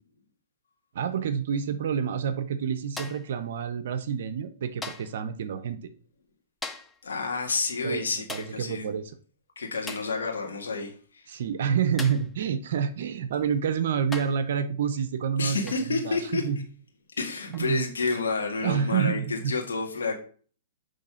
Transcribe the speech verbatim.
Ah, porque tú tuviste el problema, o sea, porque tú le hiciste el reclamo al brasileño de que porque estaba metiendo gente. Ah, sí, oye, Entonces, sí, que parece que fue por casi, eso. que casi nos agarramos ahí. Sí. A mí nunca se me va a olvidar la cara que pusiste cuando me volví a preguntar. Pero es que, bueno, no, man, que yo todo flaco.